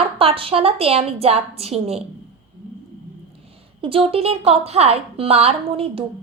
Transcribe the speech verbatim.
আর পাঠশালাতে আমি যাচ্ছি নে। জটিলের কথায় মার মনে দুঃখ